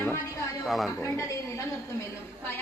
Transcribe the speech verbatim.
കാണാൻ പോകുന്നത്.